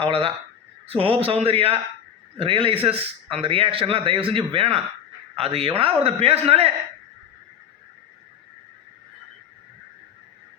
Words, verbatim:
அவ்வளோதான். So hope Soundarya realises அந்த ரியாக்ஷன்லாம் தயவு செஞ்சு வேணாம். அது எவனா ஒருத்தன் பேசினாலே